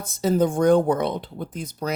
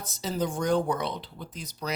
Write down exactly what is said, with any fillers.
in the real world with these brands.